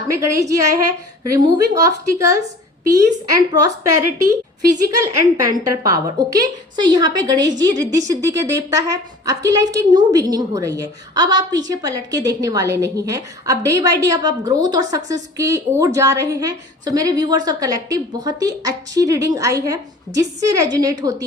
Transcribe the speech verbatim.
में गणेश जी आए हैं removing obstacles, piece and prosperity, physical and mental power. Okay, सो यहाँ पे गणेश जी रिद्धि सिद्धि के देवता है। आपकी लाइफ की न्यू बिगिनिंग हो रही है। अब आप पीछे पलट के देखने वाले नहीं हैं। अब डे बाय डे अब आप ग्रोथ और सक्सेस की ओर जा रहे हैं। सो so, मेरे व्यूअर्स और कलेक्टिव बहुत ही अच्छी रीडिंग आई है, जिससे रेजोनेट होती